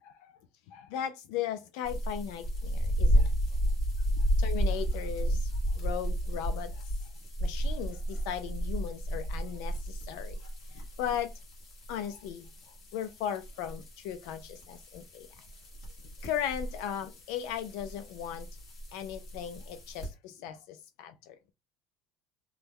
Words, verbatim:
That's the sci-fi nightmare, isn't it? Terminators, rogue robots, machines deciding humans are unnecessary. But honestly, we're far from true consciousness in A I. Current um, A I doesn't want anything, it just possesses pattern.